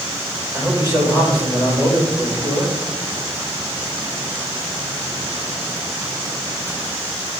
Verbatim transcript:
I hope you show Thomas that I'm voting for you.